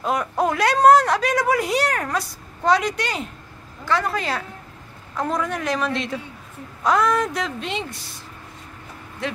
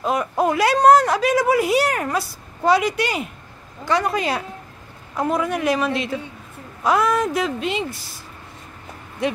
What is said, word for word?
Oh, oh, lemon! Available here! Mas quality. Kano kaya? Ang mura ng lemon dito. Ah, the bigs.